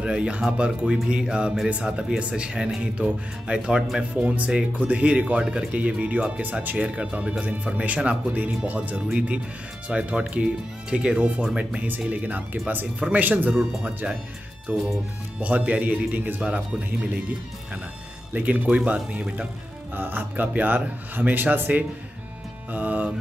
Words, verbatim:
यहाँ पर कोई भी आ, मेरे साथ अभी ऐसा है नहीं, तो आई थॉट मैं फ़ोन से खुद ही रिकॉर्ड करके ये वीडियो आपके साथ शेयर करता हूँ, बिकॉज इन्फॉर्मेशन आपको देनी बहुत ज़रूरी थी। सो आई थॉट कि ठीक है, रो फॉर्मेट में ही सही लेकिन आपके पास इन्फॉर्मेशन ज़रूर पहुँच जाए। तो बहुत प्यारी एडिटिंग इस बार आपको नहीं मिलेगी, है ना, लेकिन कोई बात नहीं है बेटा, आ, आपका प्यार हमेशा से आ,